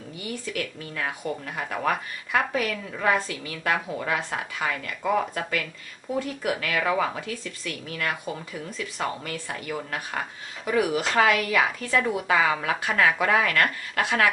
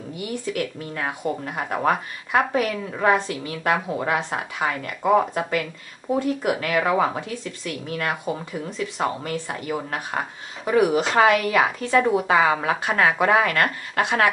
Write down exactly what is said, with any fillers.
ยี่สิบเอ็ดมีนาคมนะคะแต่ว่าถ้าเป็นราศีมีนตามโหราศาสตร์ไทยเนี่ยก็จะเป็นผู้ที่เกิดในระหว่างวันที่สิบสี่มีนาคมถึงสิบสองเมษายนนะคะหรือใครอยากที่จะดูตามลัคนาก็ได้นะลัคนา